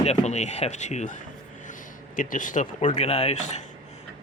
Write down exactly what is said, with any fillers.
definitely have to get this stuff organized